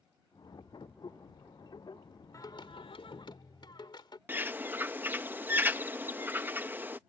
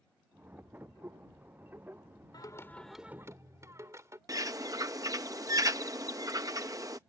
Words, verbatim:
(no speech)